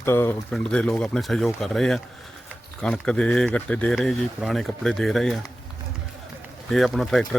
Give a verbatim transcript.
ਪਿੰਡ ਦੇ ਲੋਕ ਆਪਣੇ ਸਹਿਯੋਗ ਕਰ ਰਹੇ ਆ, ਕਣਕ ਦੇ ਗੱਟੇ ਦੇ ਰਹੇ ਜੀ, ਪੁਰਾਣੇ ਕੱਪੜੇ ਦੇ ਰਹੇ ਆ। ਇਹ ਆਪਣਾ ਟਰੈਕਟਰ